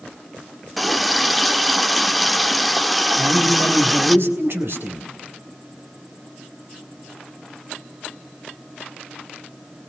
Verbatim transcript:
That is interesting.